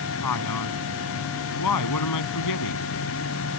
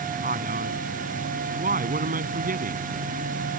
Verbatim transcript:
I know. Why? What am I forgetting?